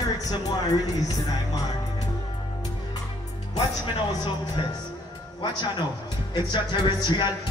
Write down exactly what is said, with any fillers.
lyrics some more release tonight morning. Watch me now, some fest. Watch I know. Extraterrestrial.